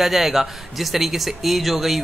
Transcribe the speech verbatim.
जाएगा, जिस तरीके से एज हो गई,